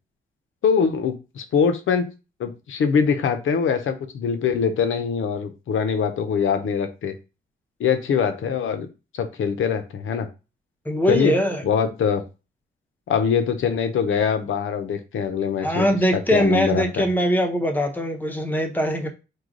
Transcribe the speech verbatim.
तो स्पोर्ट्समैनशिप भी दिखाते हैं, वो ऐसा कुछ दिल पे लेते नहीं और पुरानी बातों को याद नहीं रखते। ये अच्छी बात है, और सब खेलते रहते हैं, है ना। वही चलिए, है। बहुत अब ये तो चेन्नई तो गया बाहर, अब देखते हैं अगले मैच में हाँ, किसका देखते हैं, क्या मैच नंबर देख आता के है। मैं भी आपको बताता हूँ, कुछ नहीं था।